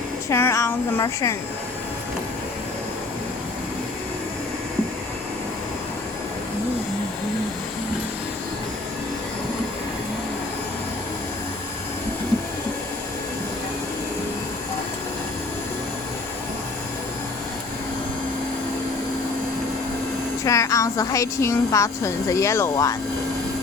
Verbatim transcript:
Turn on the machine. Turn on the heating button, the yellow one.